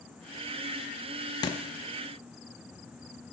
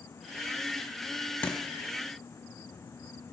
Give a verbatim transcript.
(no speech)